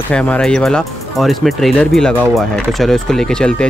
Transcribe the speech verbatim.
है हमारा ये वाला, और इसमें ट्रेलर भी लगा हुआ है। तो चलो इसको लेके चलते हैं।